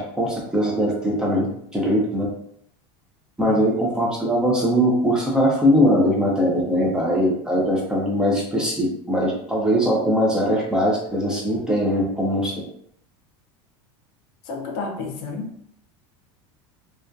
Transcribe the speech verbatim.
com certeza deve ter também direito, né? Mas aí, conforme você vai avançando no curso, você vai afunilando as matérias, né? Vai, aí vai ficando mais específico. Mas talvez algumas áreas básicas, assim, tenham em comum. Sabe o que eu tava pensando?